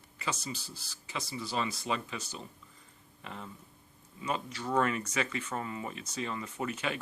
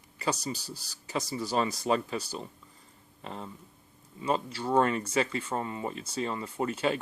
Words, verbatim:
custom custom designed slug pistol. Um, not drawing exactly from what you'd see on the forty K